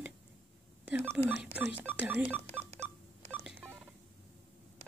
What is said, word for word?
That boy first started.